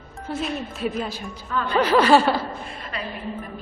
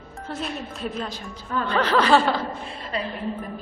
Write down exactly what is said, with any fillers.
선생님 데뷔하셔야죠. 아, 네.